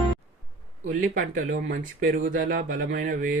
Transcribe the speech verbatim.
ఉల్లి పంటలో మంచి పెరుగుదల, బలమైన వేరు